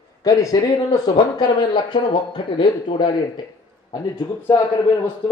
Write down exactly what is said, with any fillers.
కానీ శరీరంలో శుభంకరమైన లక్షణం ఒక్కటి లేదు చూడాలి అంటే. అన్ని జుగుప్సాకరమైన వస్తువు